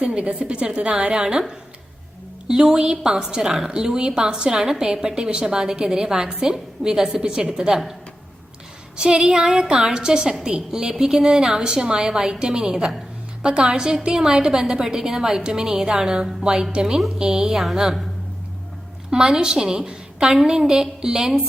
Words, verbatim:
വികസിപ്പിച്ചെടുത്തത് ആരാണ്? Louis pastor ആണ്. ലൂയി പാസ്റ്റർ ആണ് പേപ്പട്ടി വിഷബാധയ്ക്കെതിരെ വാക്സിൻ വികസിപ്പിച്ചെടുത്തത്. ശരിയായ കാഴ്ചശക്തി ലഭിക്കുന്നതിനാവശ്യമായ വൈറ്റമിൻ ഏത്? അപ്പൊ കാഴ്ചശക്തിയുമായിട്ട് ബന്ധപ്പെട്ടിരിക്കുന്ന വൈറ്റമിൻ ഏതാണ്? വൈറ്റമിൻ എ ആണ്. മനുഷ്യനെ കണ്ണിന്റെ ലെൻസ്